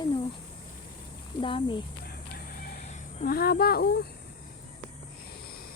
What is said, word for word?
Ano? Dami. Mahaba oh.